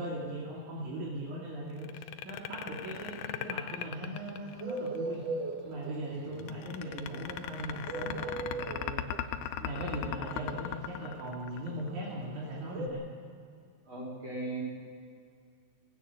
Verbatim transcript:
được nhiều, ông ông hiểu được nhiều nên là kiểu nó bắt được cái cái cái mặt của mình nó nó rất là vui. Và bây giờ thì tôi cũng phải đến giờ đi ngủ thôi. Này có gì mình lại chờ nữa, chắc là còn những cái môn khác mà mình có thể nói được đấy. Ok.